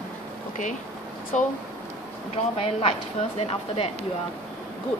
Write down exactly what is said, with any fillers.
Okay, so draw very light first, then after that you are good.